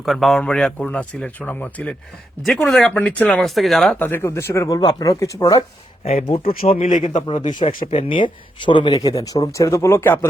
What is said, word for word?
ব্রাহ্মণবাড়িয়া, খুলনা, সিলেট, সুনামগঞ্জ, সিলেট যে কোনো জায়গায় আপনার নিচ্ছিলেন আমার কাছ থেকে যারা, তাদেরকে উদ্দেশ্য করে বলবো আপনারাও কিছু প্রোডাক্ট বুট টুট সহ মিলে কিন্তু আপনারা দুইশো একশো পেয়ার নিয়ে শোরুমে রেখে দেন। শোরুম ছেড়ে উপলক্ষে আপনাদের